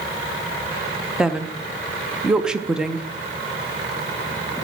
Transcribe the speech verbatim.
Lemon. Yorkshire pudding.